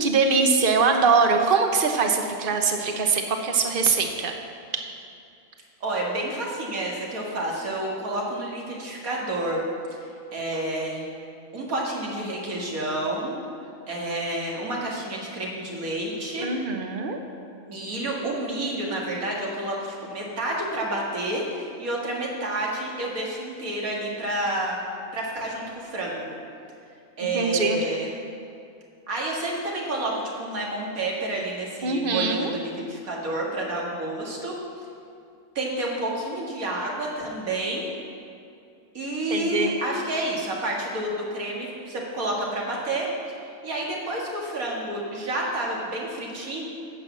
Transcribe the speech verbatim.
Que delícia, eu adoro. Como que você faz seu fricassê? Qual que é a sua receita? Ó, é bem facinho essa que eu faço. Eu coloco no liquidificador é, um potinho de requeijão, é, uma caixinha de creme de leite, uhum. milho. O milho, na verdade, eu coloco tipo, metade para bater e outra metade eu deixo inteiro ali para para ficar junto com o frango. Entendi. É, aí eu sempre também coloco tipo um lemon pepper ali nesse uhum. bolinho do liquidificador para dar um gosto. Tem que ter um pouquinho de água também. E Entendi. Acho que é isso. A parte do, do creme você coloca para bater. E aí depois que o frango já tá bem fritinho,